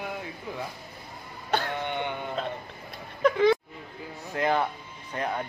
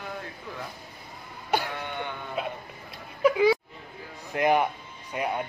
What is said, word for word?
Itulah. Uh, saya saya ada